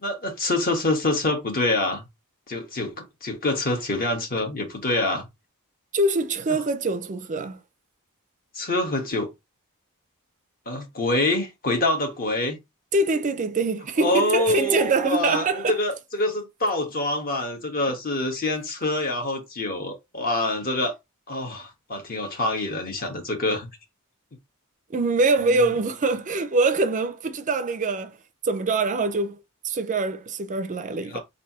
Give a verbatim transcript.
那那车车车车车不对啊，九九个九个车九辆车也不对啊，就是车和酒组合。车和九呃轨轨道的轨。对对对对对，很简单哦，哇，吧？这个这个是倒装吧？这个是先车然后酒，哇，这个哦，哇，挺有创意的，你想的这个。嗯没有没有，我我可能不知道那个怎么着，然后就随便儿随便儿来了一个。